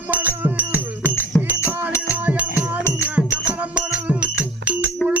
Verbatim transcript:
படம்